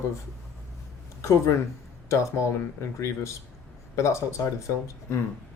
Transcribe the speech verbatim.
of covering Darth Maul and, and Grievous, but that's outside of the films. Mm.